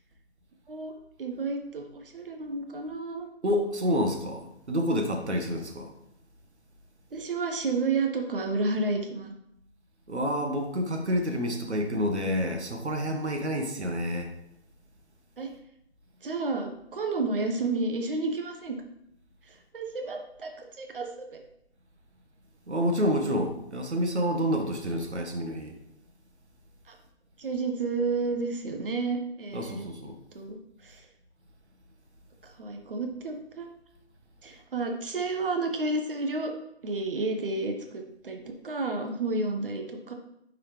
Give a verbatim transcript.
お、意外とおしゃれなのかな。お、そうなんですか。どこで買ったりするんですか？私は渋谷とか裏原駅まわあ、僕隠れてる道とか行くので、そこら辺あんま行かないんですよね。で。え、じゃあ、今度のお休み一緒に行きませんか？しまった、口が滑る。あ、もちろんもちろん。あさみさんはどんなことしてるんですか、休みの日。休日ですよね。あ、そうそうそえーっと、可愛い子ぶってよっか。私はあの休日料理家で作ったりとか、本読んだりとか、